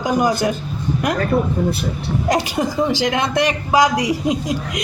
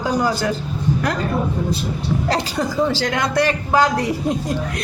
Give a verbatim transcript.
নজর হ্যাঁ এক লক্ষ উনষাট এক লক্ষ উনষাট হাতে এক বাদি